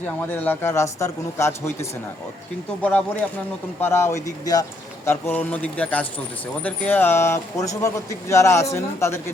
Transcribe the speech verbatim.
আমাদের এলাকার রাস্তার কোনো কাজ হইতেছে না, কিন্তু বরাবরই আপনার নতুন পাড়া ওই দিক দিয়া তারপর অন্য দিক দিয়ে কাজ চলতেছে। ওদেরকে পৌরসভা কর্তৃক যারা আছেন তাদেরকে